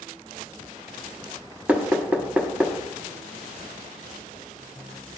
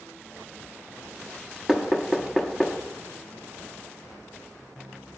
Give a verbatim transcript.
(no speech)